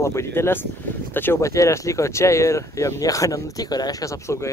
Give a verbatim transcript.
labai didelės, tačiau baterijos liko čia ir jom nieko nenutiko, reiškia apsauga